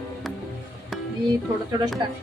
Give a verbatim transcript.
मी थोडं थोडं टाक